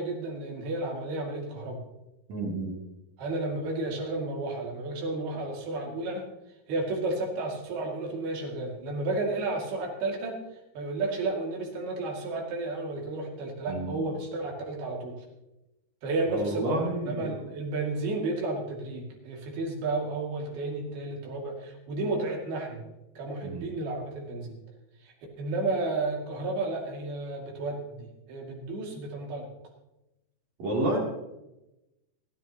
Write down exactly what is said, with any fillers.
جدا لان هي العمليه عمليه كهرباء. امم انا لما باجي اشغل مروحه لما باجي اشغل مروحه على السرعه الاولى هي بتفضل ثابته على السرعه الاولى طول ما هي شغاله، لما باجي انقلها على السرعه الثالثه ما يقولكش لا والنبي استنى اطلع على السرعه الثانيه الاول وبعد كده اروح الثالثه، لا هو بتشتغل على الثالثه على طول. فهي نفس الامر، انما البنزين بيطلع بالتدريج في تسبه اول ثاني ثالث رابع، ودي متعتنا احنا كمحبين للعربيات البنزين. انما الكهرباء لا هي بتودي بتدوس بتنطلق. والله